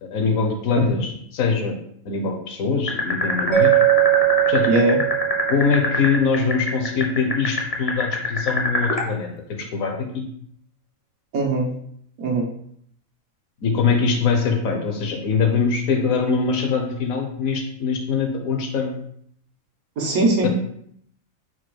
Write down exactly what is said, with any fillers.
a nível de plantas, seja a nível de pessoas, e também. Portanto, yeah. como é que nós vamos conseguir ter isto tudo à disposição no outro planeta? Temos que levar daqui. Uhum. Uhum. E como é que isto vai ser feito? Ou seja, ainda vamos ter que dar uma machadada final neste, neste planeta onde estamos. Sim, sim.